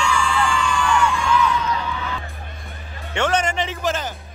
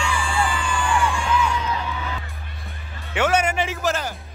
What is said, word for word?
எவ்வளவு ரன் அடிக்க போற?